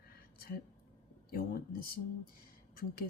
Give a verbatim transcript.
잘 영원하신 분께